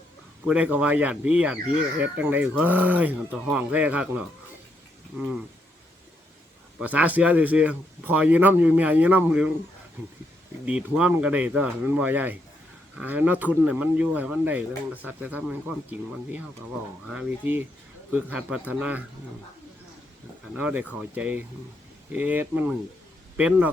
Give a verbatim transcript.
ผู้ใดก็ว่าย่านผีย่านผีเฮ็ดจังได๋เฮ้ยต้องห้องแท้คักเนาะอืมภาษาเสือซื่อๆพออยู่น้ำอยู่เมียอยู่น้ำดีดหัวมันก็ได้ตัวมันบ่ใหญ่หานอทุนเนี่ยมันอยู่ให้มันได้เรื่องสัจธรรมเป็นความจริงวันที่เขาก็บอกหาวิธีฝึกหัดพัฒนาอันนั้นได้เข้าใจเฮ็ดมันเป็นหรอก